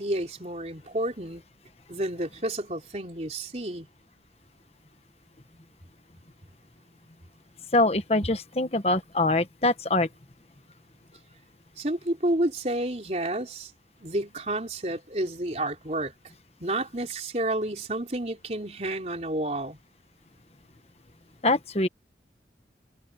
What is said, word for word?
idea is more important than the physical thing you see. So if I just think about art, that's art. Some people would say yes, the concept is the artwork, not necessarily something you can hang on a wall. That's weird.